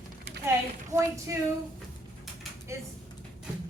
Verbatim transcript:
Okay, point two is